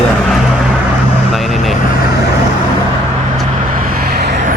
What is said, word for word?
Nah ini nih